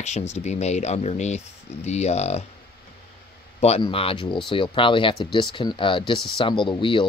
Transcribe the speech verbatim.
actions to be made underneath the uh, button module. So you'll probably have to discon uh, disassemble the wheel